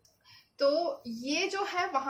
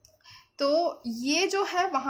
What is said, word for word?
तो ये जो है वहाँ